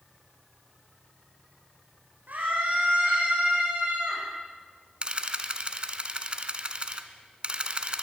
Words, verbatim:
(no speech)